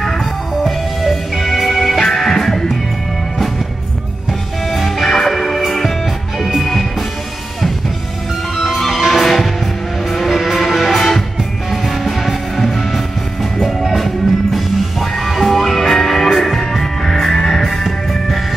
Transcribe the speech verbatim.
(no speech)